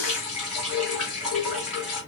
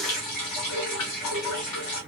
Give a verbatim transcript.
(no speech)